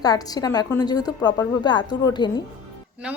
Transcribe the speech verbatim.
কাটছিলাম, এখনও যেহেতু প্রপারভাবে আঁতুড় ওঠেনি।